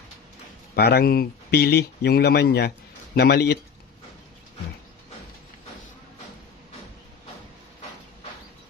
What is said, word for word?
Parang pili yung laman niya na maliit.